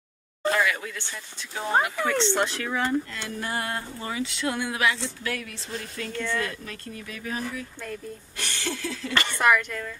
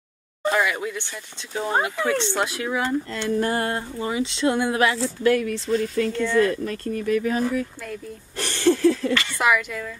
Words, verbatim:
Alright, we decided to go on a quick slushy run, and uh, Lauren's chilling in the back with the babies. What do you think? Yeah. Is it making you baby hungry? Maybe. Sorry, Taylor.